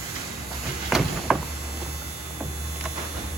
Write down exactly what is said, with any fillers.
(no speech)